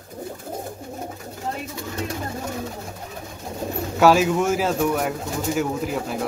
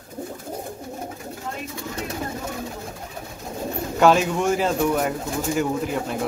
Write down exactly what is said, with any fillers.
काली कबूतरियां दो है, कबूतरी ते कबूतरी अपने को